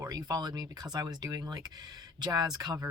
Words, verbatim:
or you followed me because I was doing like jazz covers